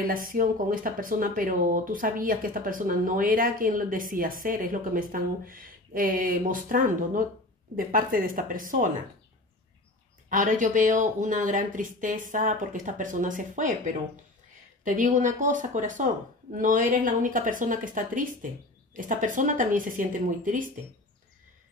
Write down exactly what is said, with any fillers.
relación con esta persona, pero tú sabías que esta persona no era quien lo decía ser, es lo que me están eh, mostrando, ¿no? De parte de esta persona. Ahora yo veo una gran tristeza porque esta persona se fue, pero te digo una cosa, corazón, no eres la única persona que está triste. Esta persona también se siente muy triste.